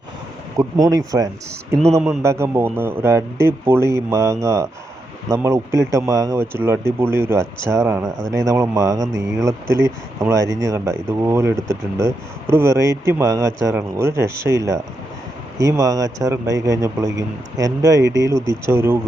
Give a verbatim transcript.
Good morning friends. ഇന്ന് നമ്മൾ ഉണ്ടാക്കാൻ പോകുന്ന ഒരു അടിപൊളി മാങ്ങ, നമ്മൾ ഉപ്പിലിട്ട മാങ്ങ വെച്ചുള്ള അടിപൊളി ഒരു അച്ചാറാണ്. അതിനായി നമ്മൾ മാങ്ങ നീളത്തിൽ നമ്മൾ അരിഞ്ഞ് കണ്ട ഇതുപോലെ എടുത്തിട്ടുണ്ട്. ഒരു വെറൈറ്റി മാങ്ങ അച്ചാറാണ്, ഒരു രക്ഷയില്ല. ഈ മാങ്ങ അച്ചാർ ഉണ്ടായി കഴിഞ്ഞപ്പോഴേക്കും എൻ്റെ ഐഡിയയിൽ ഉദിച്ച ഒരു